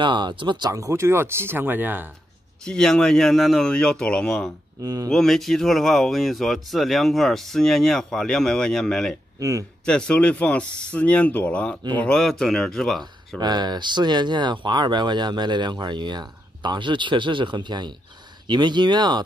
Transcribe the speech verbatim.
啊，怎么账户就要几千块钱？几千块钱难道要多了吗？嗯，我没记错的话，我跟你说，这两块十年前花两百块钱买的，嗯，在手里放十年多了，多少要增点值吧？是不是？哎，十年前花二百块钱买了两块银元，当时确实是很便宜，因为银元啊。